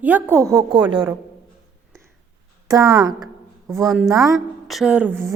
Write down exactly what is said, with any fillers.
Якого кольору? Так, вона червона.